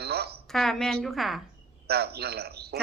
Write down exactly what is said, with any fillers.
เนาะค่ะแม่นอยู่ค่ะครับนั่นแหละ